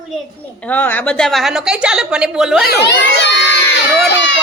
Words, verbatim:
હા આ બધા વાહનો કઈ ચાલે પણ એ બોલવાનું રોડ ઉપર